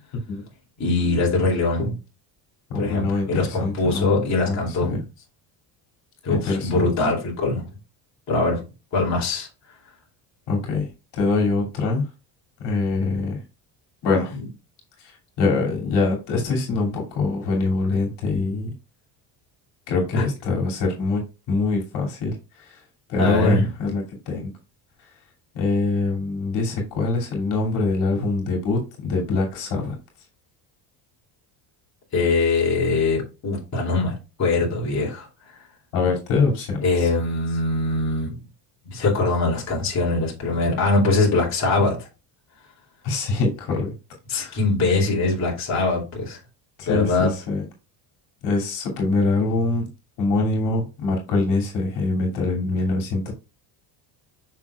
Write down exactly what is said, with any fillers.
Ujú. y las de Rey León, Ah, por bueno, ejemplo, y las interesante, compuso ¿no? y las Ah, sí. cantó. Qué Uf, brutal, interesante. Fricol. Pero a ver, ¿cuál más? Ok, te doy otra. Eh, bueno, ya, ya estoy siendo un poco benevolente y creo que esta va a ser muy, muy fácil. A Pero bueno, ver. es la que tengo. Eh, dice, ¿cuál es el nombre del álbum debut de Black Sabbath? Eh, upa, no me acuerdo, viejo. A ver, te doy opciones. Em, Estoy acordando de las canciones, las primeras. Ah, no, pues es Black Sabbath. Sí, correcto. Sí, qué imbécil es Black Sabbath, pues. Sí, sí, ¿Verdad? sí. Es su primer álbum homónimo, marcó el inicio de heavy metal en mil novecientos